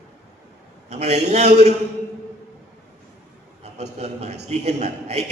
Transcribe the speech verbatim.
നമ്മളെല്ലാവരും അപ്പോസ്തലന്മാർ, സ്ലീഹന്മാർ,